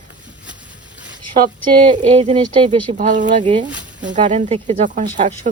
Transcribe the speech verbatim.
সবচেয়ে এই জিনিসটাই বেশি ভালো লাগে গার্ডেন থেকে যখন শাকসবজি